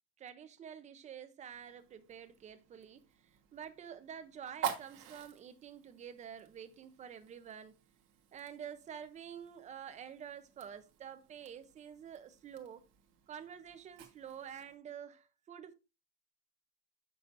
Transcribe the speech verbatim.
Traditional dishes are prepared carefully, but uh, the joy comes from eating together, waiting for everyone, and uh, serving uh, elders first. The pace is uh, slow, conversations flow, and uh, food